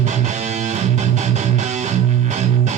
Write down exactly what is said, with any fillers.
(no speech)